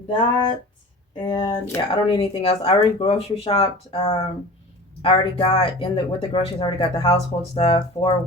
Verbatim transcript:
that, and yeah, I don't need anything else. I already grocery shopped. Um, I already got in the with the groceries. I already got the household stuff for